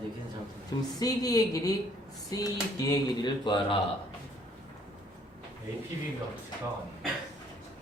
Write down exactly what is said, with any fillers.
지금 씨디의 길이 씨디의 길이를 구하라. 에이피비가 없을까?